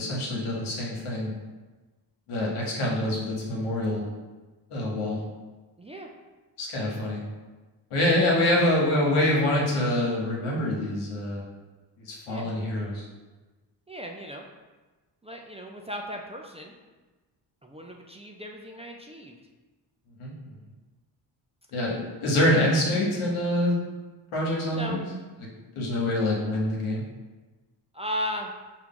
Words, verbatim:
essentially done the same thing that XCOM does with its memorial uh, wall. Yeah. It's kind of funny. But yeah, yeah, we have a, we have a way of wanting to remember these uh, these Yeah. fallen heroes. Yeah, and you know, like you know, without that person, I wouldn't have achieved everything I achieved. Mhm. Yeah. Is there an end state in uh, Project No. Zomboid? Like, there's no way to like win the game. Uh